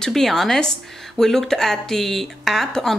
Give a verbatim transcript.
To be honest, we looked at the app on